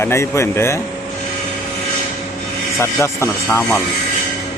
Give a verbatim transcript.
పని అయిపోయింది, సర్దేస్తున్నాడు సామాన్లు.